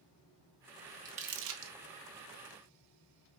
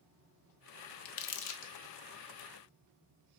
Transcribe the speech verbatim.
(no speech)